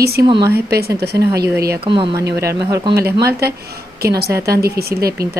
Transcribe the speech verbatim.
muchísimo más espesa, entonces nos ayudaría como a maniobrar mejor con el esmalte, que no sea tan difícil de pintar.